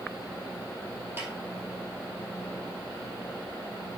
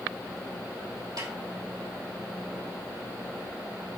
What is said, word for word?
(no speech)